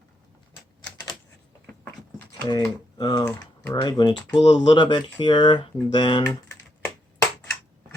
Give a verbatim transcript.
Okay, uh, right, we need to pull a little bit here, then